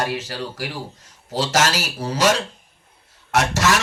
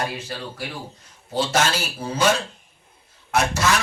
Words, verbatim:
કાર્ય શરૂ કર્યું. પોતાની ઉંમર અઠ્ઠાણું